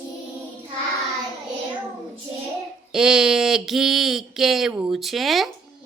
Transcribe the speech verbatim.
એ ઘી કેવું છે?